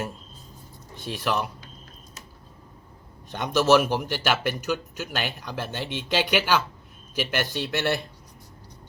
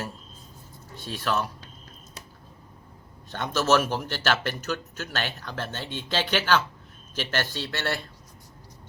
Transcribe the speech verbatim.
สี่สองสามตัวบนผมจะจับเป็นชุดชุดไหนเอาแบบไหนดีแก้เคล็ดเอาเจ็ดแปดสี่ไปเลย